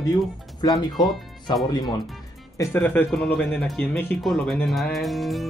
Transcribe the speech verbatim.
Dew Flammy Hot sabor limón. Este refresco no lo venden aquí en México, lo venden en